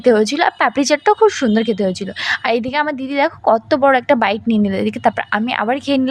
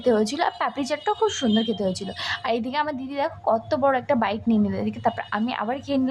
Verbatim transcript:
খেতে হয়েছিল, আর পাপড়ি চাটটাও খুব সুন্দর খেতে হয়েছিল। আর এইদিকে আমার দিদি দেখো কত বড় একটা বাইট নিয়ে নিল এদিকে, তারপর আমি আবার খেয়ে নিলাম।